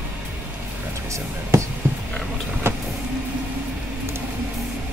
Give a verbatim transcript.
Around twenty-seven minutes. Alright, what time?